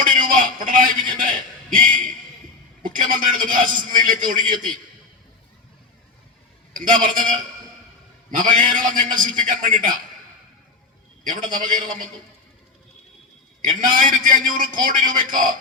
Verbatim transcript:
കോടി രൂപ പിണറായി വിജയന്റെ ഈ മുഖ്യമന്ത്രിയുടെ ദുരിതാശ്വാസ നിധിയിലേക്ക് ഒഴുകിയെത്തി. എന്താ പറഞ്ഞത്? നവകേരളം ഞങ്ങൾ സൃഷ്ടിക്കാൻ വേണ്ടിട്ടാ. എവിടെ നവകേരളം വന്നു? എണ്ണായിരത്തി അഞ്ഞൂറ് കോടി രൂപയ്ക്ക്